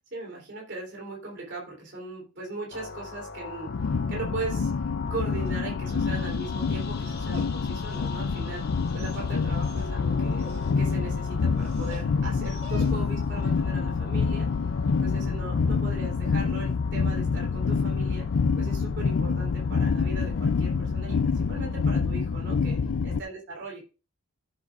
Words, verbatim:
Sí, me imagino que debe ser muy complicado porque son, pues, muchas cosas que n que no puedes coordinar en que sucedan al mismo tiempo, que sucedan por sí solos, ¿no? Al final, pues, la parte del trabajo es algo que que se necesita para poder hacer tus hobbies, para mantener a la familia, pues ese no no podrías dejarlo. El tema de estar con tu familia, pues es superimportante para la vida de cualquier persona y principalmente para tu hijo, ¿no? Que está en desarrollo.